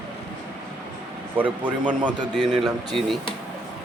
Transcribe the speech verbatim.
পরে পরিমাণ মতো দিয়ে নিলাম চিনি।